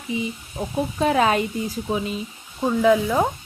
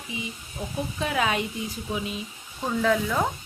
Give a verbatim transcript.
ఒక్కొక్క రాయి తీసుకొని కుండల్లో